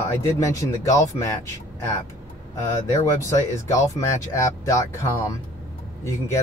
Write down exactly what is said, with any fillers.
I did mention the Golf Match app. Uh, their website is golf match app dot com. You can get